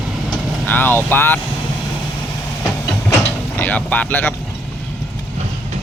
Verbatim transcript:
อ้าวปาดนี่ครับปาดแล้วครับ